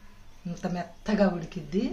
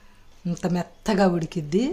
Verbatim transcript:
ఇంత మెత్తగా ఉడికిద్ది.